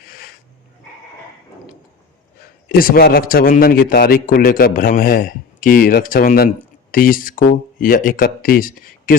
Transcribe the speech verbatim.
इस बार रक्षाबंधन की तारीख को लेकर भ्रम है कि रक्षाबंधन तीस को या इकतीस,